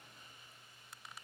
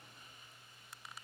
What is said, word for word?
(no speech)